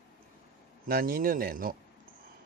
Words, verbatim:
なにぬねの